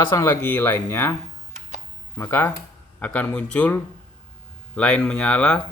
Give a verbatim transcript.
pasang lagi line-nya, maka akan muncul line menyala